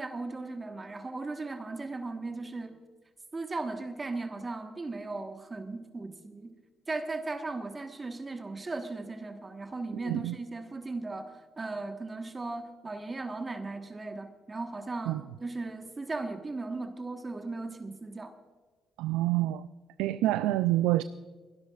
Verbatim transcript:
在欧洲这边嘛，然后欧洲这边好像健身房里面就是私教的这个概念好像并没有很普及，再再加上我现在去的是那种社区的健身房，然后里面都是一些附近的呃，可能说老爷爷老奶奶之类的，然后好像就是私教也并没有那么多，所以我就没有请私教。哦，哎，那那如果是